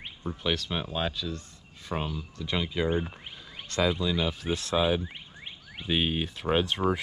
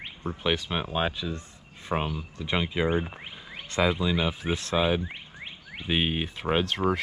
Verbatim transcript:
replacement latches from the junkyard. Sadly enough, this side, the threads were